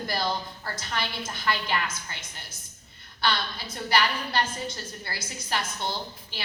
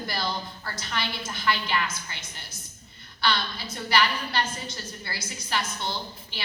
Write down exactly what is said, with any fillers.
the bill are tying it to high gas prices. Um, and so that is a message that's been very successful.